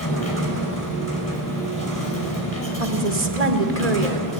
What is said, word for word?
But he's a splendid courier.